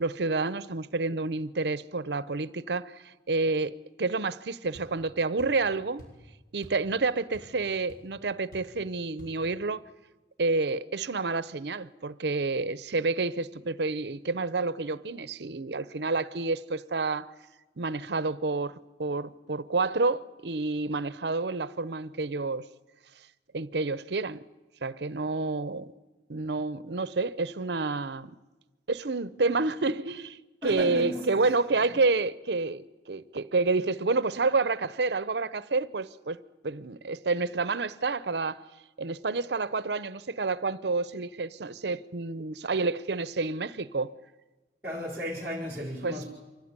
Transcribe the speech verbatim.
los ciudadanos estamos perdiendo un interés por la política, eh, que es lo más triste. O sea, cuando te aburre algo y te, no te apetece, no te apetece ni, ni oírlo, eh, es una mala señal, porque se ve que dices tú, pero ¿y qué más da lo que yo opine? Si al final aquí esto está manejado por, por, por cuatro y manejado en la forma en que ellos, en que ellos quieran. O sea, que no, no, no sé, es una... Es un tema que, que bueno, que hay que, que, que, que, que dices tú, bueno, pues algo habrá que hacer, algo habrá que hacer, pues, pues está en nuestra mano está. Cada, en España es cada cuatro años, no sé cada cuánto se elige, se, hay elecciones en México. Cada seis años elegimos. Pues,